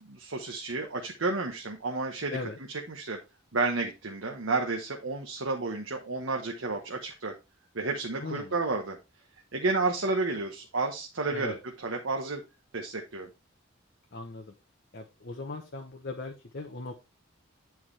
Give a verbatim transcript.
sosisçiyi açık görmemiştim ama şey Evet. dikkatimi çekmişti Berlin'e gittiğimde. Neredeyse on sıra boyunca onlarca kebapçı açıktı ve hepsinde Hımm. kuyruklar vardı. E, gene arz talebe geliyoruz. Arz talebi Evet. yaratıyor, talep arzı destekliyor. Anladım. Ya, o zaman sen burada belki de o nok